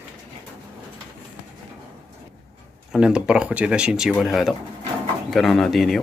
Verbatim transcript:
خلينا ندبر اخوتي هذا شي انتيوال هذا غرانادينيو